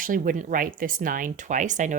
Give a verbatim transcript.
actually wouldn't write this nine twice. I know